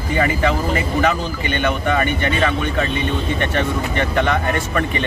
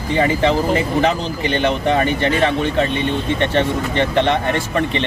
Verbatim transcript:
आणि त्यावरून एक गुन्हा नोंद केलेला होता आणि ज्यांनी रांगोळी काढलेली होती त्याच्या विरुद्ध त्याला अरेस्ट पण केलं.